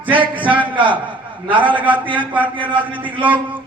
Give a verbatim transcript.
जय किसान का नारा लगाते हैं पार्टी राजनीतिक लोग।